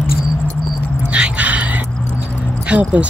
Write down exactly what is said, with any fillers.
My God, help us.